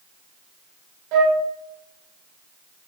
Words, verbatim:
(no speech)